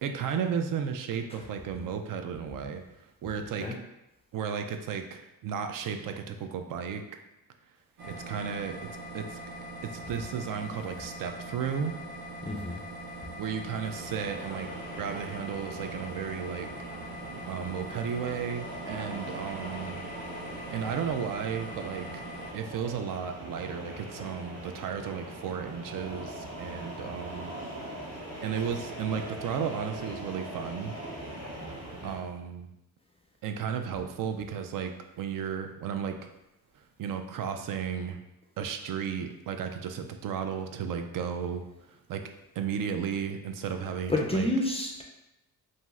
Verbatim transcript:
It kind of is in the shape of like a moped in a way, where it's like, Okay. where like it's like not shaped like a typical bike. It's kind of it's it's it's this design called like step through, Mm-hmm. where you kind of sit and like grab the handles like in a very like um, mopedy way, and um and I don't know why, but like it feels a lot lighter. Like it's um the tires are like four inches, and um and it was and like the throttle honestly was really fun. Um, and kind of helpful because like when you're when I'm like you know crossing a street, like I could just hit the throttle to like go like immediately instead of having to But do you like st-